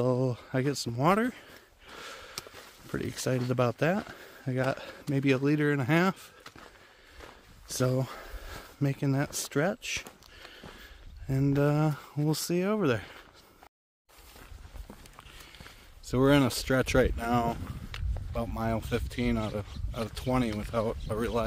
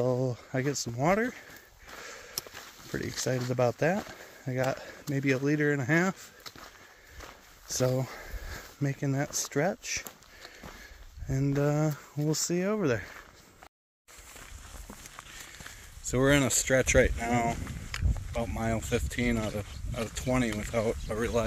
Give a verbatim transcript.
So I get some water. Pretty excited about that. I got maybe a liter and a half. So making that stretch. And uh, we'll see over there. So we're in a stretch right now, about mile fifteen out of, out of twenty without a reliable